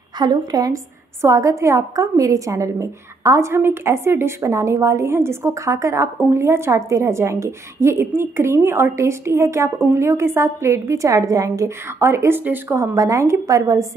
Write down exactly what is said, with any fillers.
Hello friends, स्वागत है आपका मेरे चैनल में। आज हम एक ऐसी डिश बनाने वाले हैं जिसको खाकर आप उंगलियां चाटते रह जाएंगे। ये इतनी क्रीमी और टेस्टी है कि आप उंगलियों के साथ प्लेट भी चाट जाएंगे। और इस डिश को हम बनाएंगे परवल से।